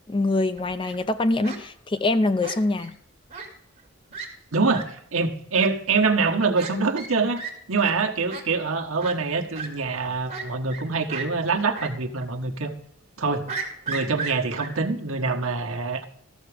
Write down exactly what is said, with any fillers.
người ngoài này người ta quan niệm ấy, thì em là người trong nhà. Đúng rồi, em em em năm nào cũng là người sống đất hết trơn á. Nhưng mà kiểu kiểu ở ở bên này á, nhà mọi người cũng hay kiểu lách lách bằng việc là mọi người kêu thôi, người trong nhà thì không tính, người nào mà